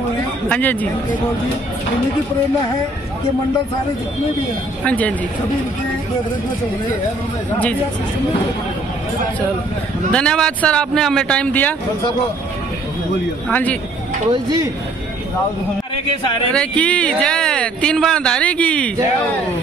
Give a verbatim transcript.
हाँ जी हाँ जी इन्हीं की प्रेरणा है कि मंडल सारे जितने भी हैं हाँ जी हाँ जी सभी देखरेख में चल रहे हैं जी जी। चलो धन्यवाद सर, आपने हमें टाइम दिया। हाँ जी जी सारे की जय, तीन बार धारे की जय।